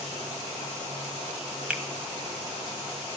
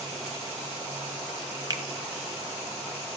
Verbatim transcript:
(no speech)